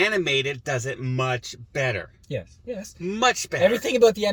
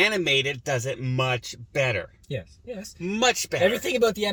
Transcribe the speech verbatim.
Animated does it much better. Yes, yes. Much better. Everything about the